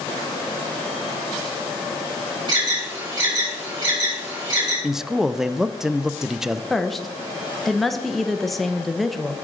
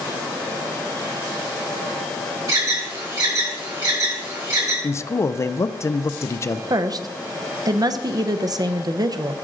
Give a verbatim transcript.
In school, they looked and looked at each other. First, it must be either the same individual